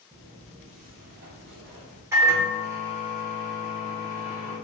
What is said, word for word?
(no speech)